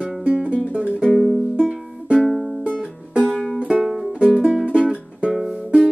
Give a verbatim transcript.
(no speech)